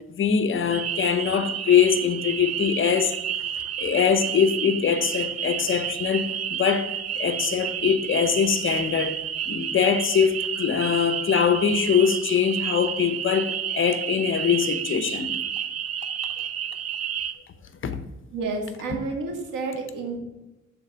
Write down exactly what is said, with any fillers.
We uh, cannot praise integrity as as if it accept, exceptional, but accept it as a standard. That shift uh, cloudy shows change how people act in every situation. Yes, and when you said in